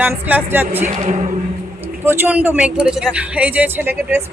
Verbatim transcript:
Dance class যাচ্ছি, প্রচণ্ড মেঘ ধরেছে। দেখা এই যে ছেলেকে ড্রেস